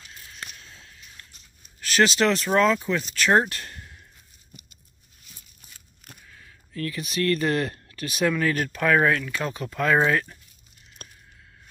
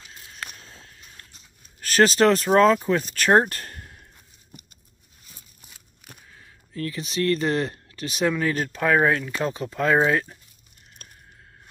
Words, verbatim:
schistose rock with chert. And you can see the disseminated pyrite and chalcopyrite.